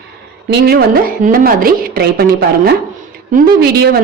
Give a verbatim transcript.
நீங்களும் வந்து இந்த மாதிரி ட்ரை பண்ணி பாருங்க. இந்த வீடியோ